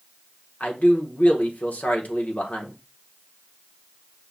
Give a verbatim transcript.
I do really feel sorry to leave you behind.